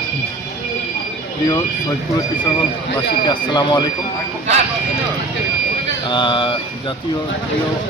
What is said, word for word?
প্রিয় সৈয়দপুর কৃষকবাসীকে আসসালামু আলাইকুম। জাতীয় প্রিয়